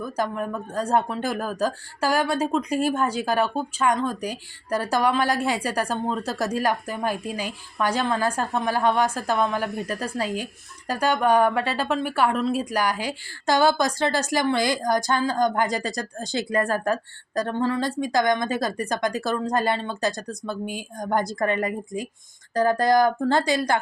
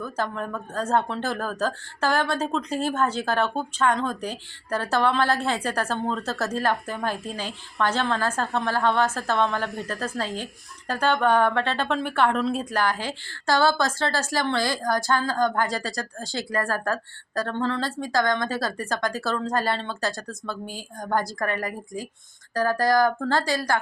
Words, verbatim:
त्यामुळे मग झाकून ठेवलं होतं. तव्यामध्ये कुठलीही भाजी करा खूप छान होते. तर तवा मला घ्यायचा आहे, त्याचा मुहूर्त कधी लागतोय माहिती नाही. माझ्या मनासारखा मला हवा असा तवा मला भेटतच नाही आहे. तर आता बटाटा पण मी काढून घेतला आहे. तवा पसरट असल्यामुळे छान भाज्या त्याच्यात शेकल्या जातात. तर म्हणूनच मी तव्यामध्ये करते. चपाती करून झाल्या आणि मग त्याच्यातच मग मी भाजी करायला घेतली. तर आता पुन्हा तेल टाक